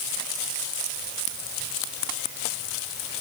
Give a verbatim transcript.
(no speech)